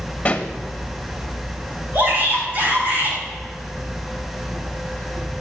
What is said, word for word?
What are you doing?